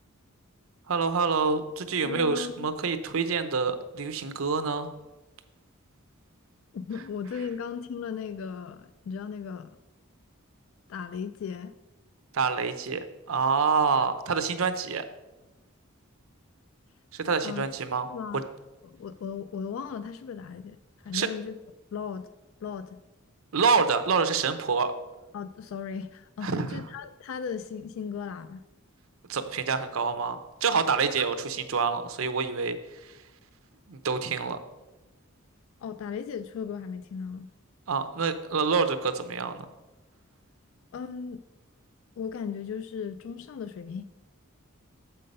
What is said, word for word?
h e l l o h e l l o 最近有没有什 Hello，么可以推荐的流行歌呢？我我最近刚听了那个，你知道那个打雷姐，大雷姐啊，她的新专辑是她的新专呃，辑吗？我是吗？我我我都忘了她是不是打雷姐，反正就是 Lord Lord，Lord，Lord 是神婆，哦，sorry，哦，就是她她的新新歌啦。怎么评价很高吗？正好打雷姐要出新专了，所以我以为你都听了哦，打雷姐出的歌还没听呢。啊。那那 Lord 的歌怎么样呢？嗯，我感觉就是中上的水平。